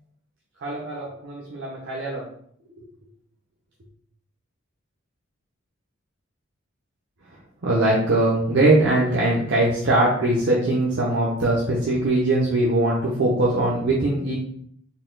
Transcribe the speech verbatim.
खा लो खा लो बिस्मिल्लाह में खा लिया लो। Well, like uh, great, and can can start researching some of the specific regions we want to focus on within each